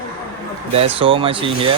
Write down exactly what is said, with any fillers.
There's so much in here.